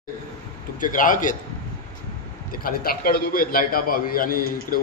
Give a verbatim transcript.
तुमचे ग्राहक आहेत ते खाली ताटकळत उभे आहेत लाईटा भावी आणि इकडे